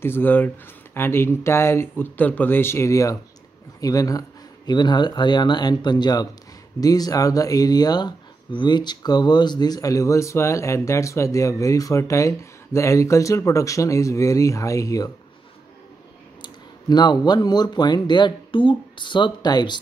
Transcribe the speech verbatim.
Chhattisgarh and entire Uttar Pradesh area, even even Haryana and Punjab. These are the area which covers this alluvial soil, and that's why they are very fertile. The agricultural production is very high here. Now one more point, there are two subtypes,